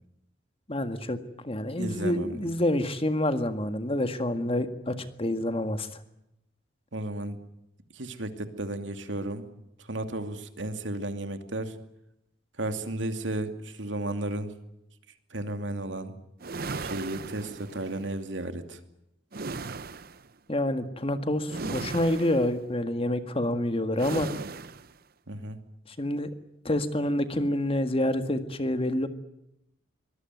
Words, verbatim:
Ben de çok yani izle, İzlemedim. izlemişliğim var zamanında da şu anda açıp da izlemem aslında. O zaman hiç bekletmeden geçiyorum. Tuna tavus en sevilen yemekler. Karşısında ise şu zamanların fenomen olan şeyi Testo Taylan ev ziyareti. Yani tuna tavus hoşuma gidiyor böyle yemek falan videoları ama Hı hı. şimdi Testo'nun da kim bilir ne ziyaret edeceği belli